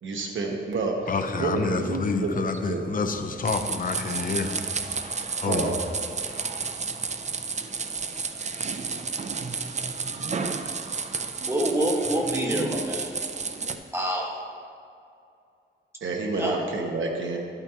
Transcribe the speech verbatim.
You spent, well... Okay, I'm gonna have to leave because I think Les was talking, I can't hear. Hold on. We'll, we'll, we'll be here, my man. Ah. Yeah, he went out and came back in.